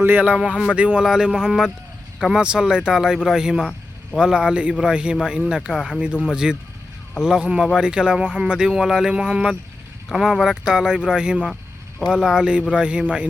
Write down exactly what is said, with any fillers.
আলা মুহাম্মাদিন ওয়া আলা আলি মুহাম্মাদ কামা সাল্লাইতা আলা ইব্রাহিমা ওয়া আলা আলি ইব্রাহিমা ইন্নাকা হামিদুম মাজিদ। আল্লাহুম্মা বারিক আলা মুহাম্মাদিন ওয়া আলা আলি মুহাম্মাদ কামা বারাকতা আলা ইব্রাহিমা ওয়া আলা আলি ইব্রাহিমা।